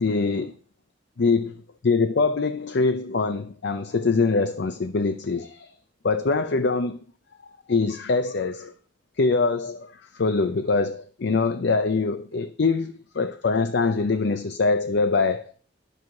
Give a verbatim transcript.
The, the, the republic thrives on um, citizen responsibilities, but when freedom is excess, chaos follow because you know there you if for, for instance you live in a society whereby